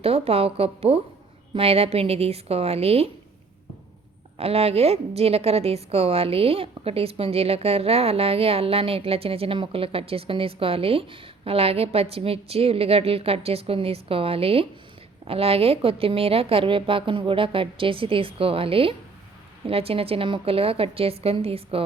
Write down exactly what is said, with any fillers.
తో పావు కప్పు మైదా పిండి తీసుకోవాలి. అలాగే జీలకర్ర తీసుకోవాలి, ఒక టీ స్పూన్ జీలకర్ర. అలాగే అల్లాన్ని ఇట్లా చిన్న చిన్న ముక్కలు కట్ చేసుకొని తీసుకోవాలి. అలాగే పచ్చిమిర్చి, ఉల్లిగడ్డలు కట్ చేసుకొని తీసుకోవాలి. అలాగే కొత్తిమీర, కరివేపాకును కూడా కట్ చేసి తీసుకోవాలి. ఇలా చిన్న చిన్న ముక్కలుగా కట్ చేసుకొని తీసుకోవాలి.